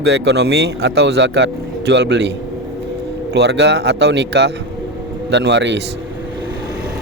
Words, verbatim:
Keluarga ekonomi atau zakat jual beli, keluarga atau nikah dan waris.